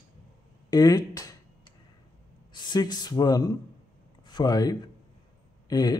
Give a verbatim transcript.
eight six one five eight